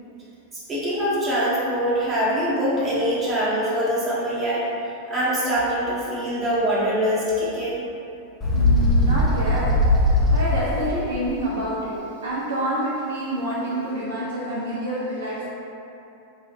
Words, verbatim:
Speaking of transport, have you booked any travel for the summer yet? I'm starting to feel the wanderlust kick in. Mm, not yet, but I definitely dreaming about it. I'm torn between wanting to imagine a familiar, relaxed